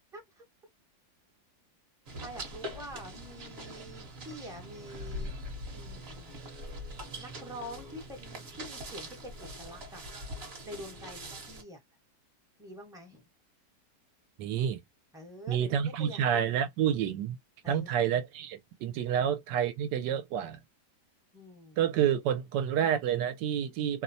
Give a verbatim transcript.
ป้าอยากรู้ว่ามีพี่อ่ะมีนักร้องที่เป็นที่มีเสียงที่เป็นเอกลักษณ์อะในดวงใจของพี่อ่ะมีบ้างไหมมีเออมีทั้งผู้ชายและผู้หญิงทั้งไทยและเทศจริงๆแล้วไทยนี่จะเยอะกว่าก็คือคนคนแรกเลยนะที่ที่